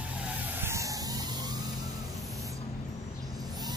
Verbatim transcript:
(no speech)